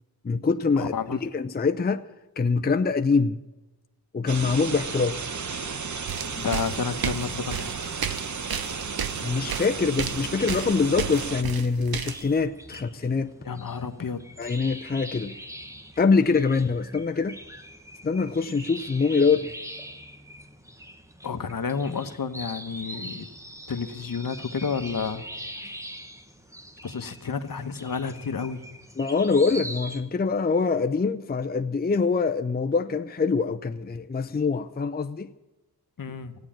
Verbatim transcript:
من كتر ما هو قد ايه عامة. كان ساعتها، كان الكلام ده قديم وكان معمول باحتراف. ده سنة كام مثلا؟ مش فاكر، بس مش فاكر الرقم بالظبط، بس يعني من الستينات خمسينات يا نهار أبيض. عينات حاجه كده. قبل كده كمان، ده استنى كده، استنى نخش نشوف المومي دوت. هو كان عليهم أصلا يعني تلفزيونات وكده ولا؟ أصل الستينات الأحداث بقالها كتير قوي. ما هو انا بقول لك، ما هو عشان كده بقى هو قديم، فقد ايه هو الموضوع كان حلو او كان مسموع، فاهم قصدي؟ امم